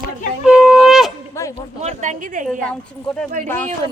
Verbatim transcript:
मोर दांगी दे गया हम तुमको